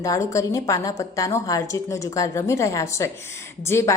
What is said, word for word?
દાળુ કરીને પાના પત્તાનો હાર જીતનો જુગાર રમી રહ્યા છે, જે